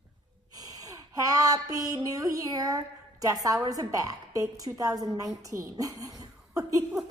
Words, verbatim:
Happy New Year. Dessauers are back. Big two thousand nineteen.